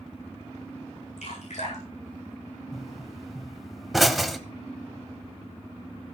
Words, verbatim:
(no speech)